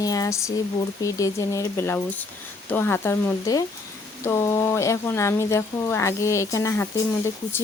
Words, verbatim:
নিয়ে আসি বুরপি ডিজাইনের ব্লাউজ তো হাতার মধ্যে। তো এখন আমি দেখো আগে এখানে হাতের মধ্যে কুচি